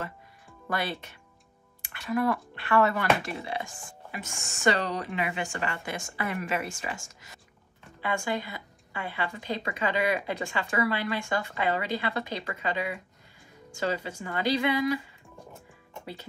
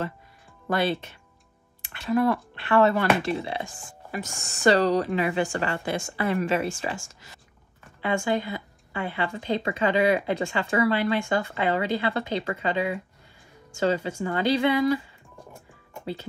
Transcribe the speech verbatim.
like, I don't know how I want to do this. I'm so nervous about this. I'm very stressed. As I, ha I have a paper cutter, I just have to remind myself I already have a paper cutter. So if it's not even, we can